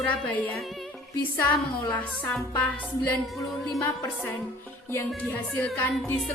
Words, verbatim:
Surabaya bisa mengolah sampah sembilan puluh lima persen yang dihasilkan di